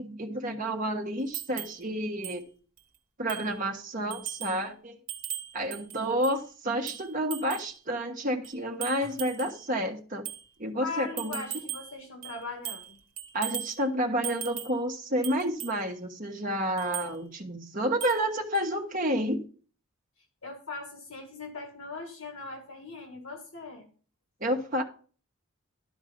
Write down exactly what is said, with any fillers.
entregar uma lista de programação, sabe? Aí eu tô só estudando bastante aqui, mas vai dar certo. E Qual é você, a como linguagem que vocês estão trabalhando? a gente está trabalhando com C++, você já utilizou? Na verdade, você faz o quê, hein? Eu faço Ciências e Tecnologia na U F R N, e você? Eu fa...